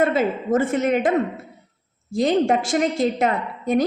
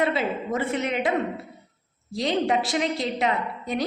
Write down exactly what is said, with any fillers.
ஒரு சிலரிடம் ஏன் தட்சணை கேட்டார் என